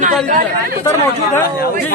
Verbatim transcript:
Sir मौजूद है।